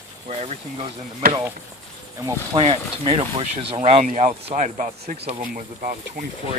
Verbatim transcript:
where everything goes in the middle, and we'll plant tomato bushes around the outside, about six of them with about a twenty-four